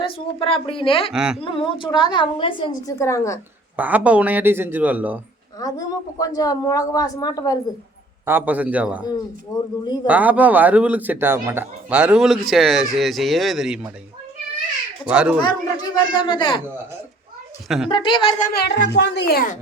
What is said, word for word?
சூப்பரா அப்படின்னு இன்னும் மூச்சு விடாத அவங்களே செஞ்சுட்டு இருக்கிறாங்க. பாப்பா உனையாட்டி செஞ்சிருவாளோ? அதுவும் இப்போ கொஞ்சம் மிளகு வாசமாட்ட வருது. பாப்பா செஞ்சாவா? ஒரு துளி. பாப்பா வறுவலுக்கு செட் ஆக மாட்டா. வறுவலுக்கு செய்யவே தெரிய மாட்டேங்குது. வறுவல் வருதாம குழந்தைய